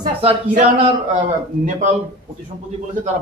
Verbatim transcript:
sir Iran আর নেপাল অতি সম্প্রতি বলেছে তারা